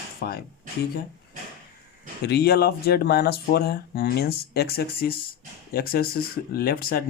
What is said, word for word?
Five, ठीक है। Real of Z minus four है, means x axis x axis left side